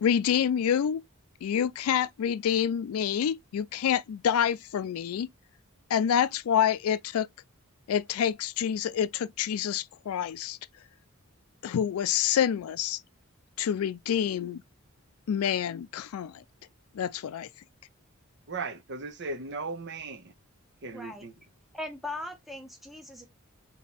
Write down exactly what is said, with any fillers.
redeem you. You can't redeem me. You can't die for me. And that's why it took, it takes Jesus, it took Jesus Christ, who was sinless, to redeem mankind. That's what I think. Right, because it said no man can right. redeem. And Bob thinks Jesus